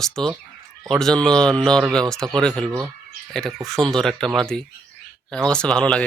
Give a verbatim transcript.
তো ওর জন্য নেওয়ার ব্যবস্থা করে ফেলবো। এটা খুব সুন্দর একটা মাদি, আমার কাছে ভালো লাগে।